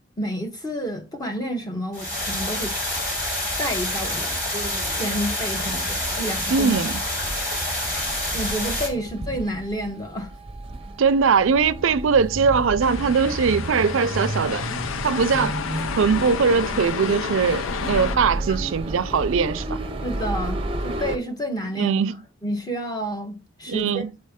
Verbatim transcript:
每一次不管练什么，我可能都会带一下我的肩背上的一两个动作。我觉得背是最难练的。真的，因为背部的肌肉好像它都是一块一块小小的，它不像臀部或者腿部就是那种大肌群比较好练，是吧？是的，背是最难练的，嗯、你需要时间。嗯